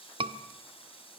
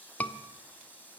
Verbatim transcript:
(no speech)